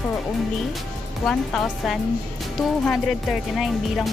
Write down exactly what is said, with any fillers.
for only one thousand two hundred thirty-nine bilang